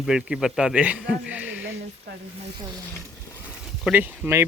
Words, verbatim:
ಬೆಳಕಿ ಬತ್ತದೆ ಕೊಡಿ ಮೈ